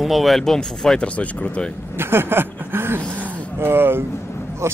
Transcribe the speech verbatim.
Новый альбом Foo Fighters очень крутой.